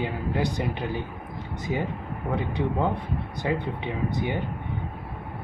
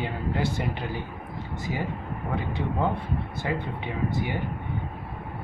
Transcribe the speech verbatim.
millimeters rest centrally. Here over a tube of side fifty millimeters. Here